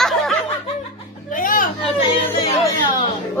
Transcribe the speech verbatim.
Tayo! Tayo, tayo, tayo!